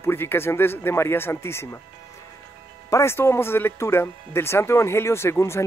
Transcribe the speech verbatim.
purificación de, de María Santísima. Para esto vamos a hacer lectura del Santo Evangelio según San